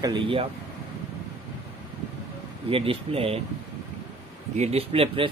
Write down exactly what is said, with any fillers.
कर लीजिए आप। ये डिस्प्ले है, ये डिस्प्ले प्रेस